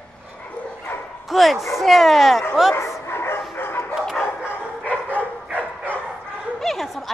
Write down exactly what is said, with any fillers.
Good sit. Whoops.